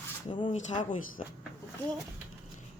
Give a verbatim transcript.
영웅이 자고 있어. 여기